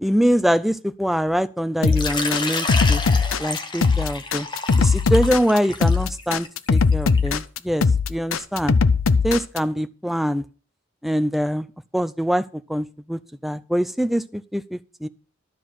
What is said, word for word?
it means that these people are right under you and you're meant to like take care of them. The situation where you cannot stand to take care of them, yes, we understand. Things can be planned, and uh, of course, the wife will contribute to that. But you see, this fifty-fifty,